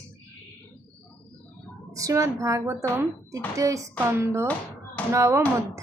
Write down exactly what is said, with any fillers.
শ্রীমদ্ ভাগবতম তৃতীয় স্কন্ধ নবম অধ্যায়।